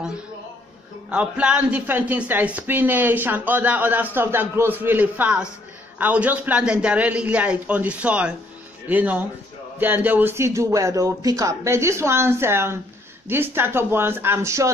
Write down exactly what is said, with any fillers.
I'll plant different things like spinach and other other stuff that grows really fast. I'll just plant them directly like on the soil, you know. Then they will still do well. They will pick up. But these ones, um, these startup ones, I'm sure